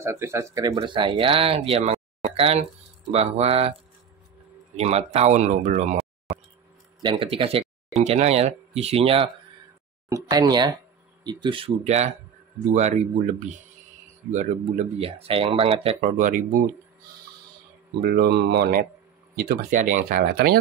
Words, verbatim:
satu subscriber saya, dia mengatakan bahwa lima tahun loh belum. Dan ketika saya ke channelnya, isinya kontennya itu sudah dua ribu lebih. dua ribu lebih ya. Sayang banget ya kalau dua ribu belum monet. Itu pasti ada yang salah. Ternyata